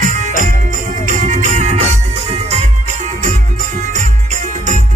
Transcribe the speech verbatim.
(no speech)